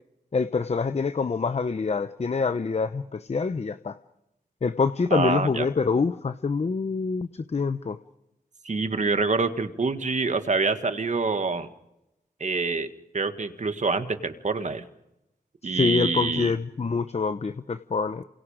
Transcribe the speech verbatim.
el personaje tiene como más habilidades, tiene habilidades especiales y ya está. El P U B G también lo Ah, jugué, ya. pero uff, hace mucho tiempo. Sí, porque yo recuerdo que el P U B G, o sea, había salido, eh, creo que incluso antes que el Fortnite. Sí, el P U B G Y es mucho más viejo que el Fortnite.